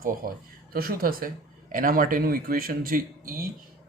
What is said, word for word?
હોય તો શું થશે? એના માટેનું ઇક્વેશન છે ઈ